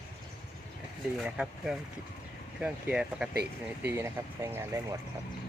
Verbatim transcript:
ดีนะครับเครื่องเครื่องเคลียร์ปกติดีนะครับใช้งานได้หมดครับ